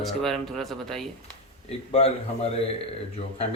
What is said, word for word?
उसके बारे में थोड़ा सा बताइए। एक बार हमारे जो फैमिली